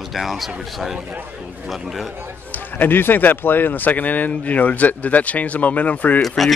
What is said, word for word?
was down, so we decided to let him do it. And do you think that play in the second inning, you know, did that, did that change the momentum for for you?